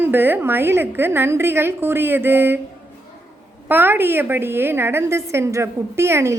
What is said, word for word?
முன்பு மயிலுக்கு நன்றிகள் கூறியது. பாடியபடியே நடந்து சென்ற குட்டி அணில்